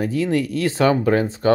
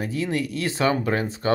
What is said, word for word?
надійний, і сам бренд Скал